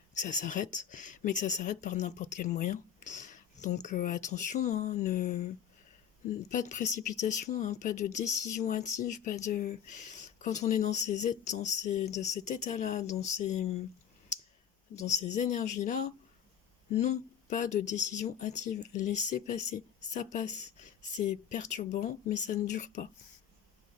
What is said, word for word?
que ça s'arrête, mais que ça s'arrête par n'importe quel moyen. Donc euh, attention, hein, ne... pas de précipitation, hein, pas de décision hâtive, pas de... Quand on est dans, ces... dans, ces... dans cet état-là, dans ces, dans ces énergies-là, non, pas de décision hâtive. Laissez passer, ça passe. C'est perturbant, mais ça ne dure pas.